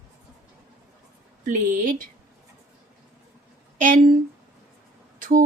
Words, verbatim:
played,